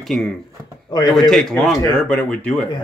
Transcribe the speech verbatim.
Oh, yeah, it would take it would, longer, it would take, but it would do it. Yeah.